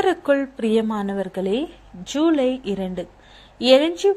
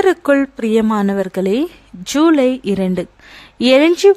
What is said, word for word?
கர்த்தருக்குள் பிரியமானவர்களே, ஜூலை இரண்டு. எல்ஜி